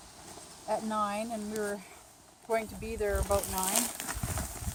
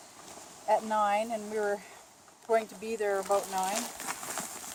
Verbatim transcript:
at nine, and we were going to be there about nine.